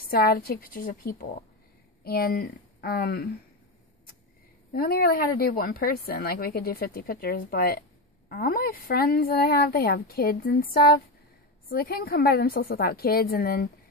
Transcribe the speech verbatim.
So I had to take pictures of people. And, um, we only really had to do one person. Like, we could do fifty pictures, but all my friends that I have, they have kids and stuff. So they couldn't come by themselves without kids. And then